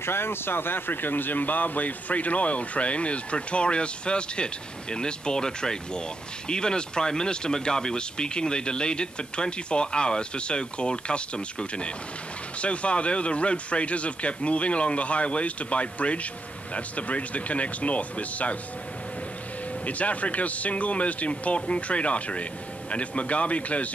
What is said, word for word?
Trans-South African Zimbabwe freight and oil train is Pretoria's first hit in this border trade war. Even as Prime Minister Mugabe was speaking, they delayed it for twenty-four hours for so-called customs scrutiny. So far, though, the road freighters have kept moving along the highways to Beit Bridge. That's the bridge that connects north with south. It's Africa's single most important trade artery, and if Mugabe closes